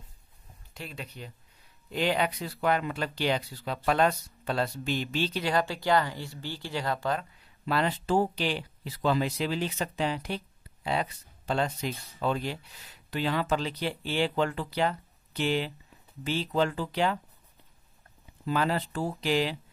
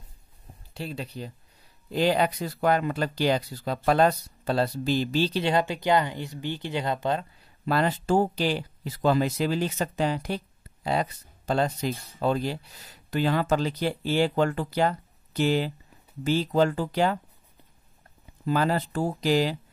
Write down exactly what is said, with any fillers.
ठीक, देखिए ए x square मतलब के x square plus plus B, B की जगह पे क्या है, इस बी की जगह पर माइनस टू के, इसको हम ऐसे भी लिख सकते हैं, ठीक, एक्स प्लस सिक्स। और ये तो यहाँ पर लिखिए ए इक्वल टू क्या के, बी इक्वल टू क्या माइनस टू के